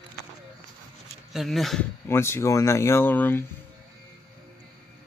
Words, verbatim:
Then once you go in that yellow room,